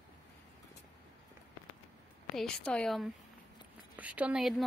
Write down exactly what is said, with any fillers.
Tady stoją puszczone jedno